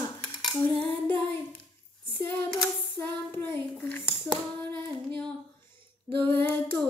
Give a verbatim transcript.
ora dai, siamo sempre in questo regno dove tu